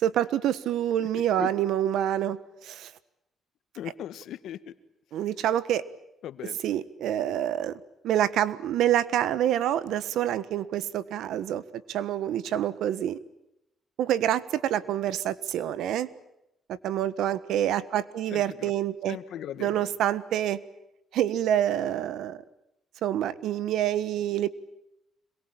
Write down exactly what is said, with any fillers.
Soprattutto sul mio animo umano. Eh, Sì, diciamo che va bene. sì, ehm, me la cav me la caverò da sola anche in questo caso, facciamo diciamo così. Comunque grazie per la conversazione, eh. È stata molto anche a tratti Sempre gra sempre divertente, gradevole. nonostante il insomma i miei le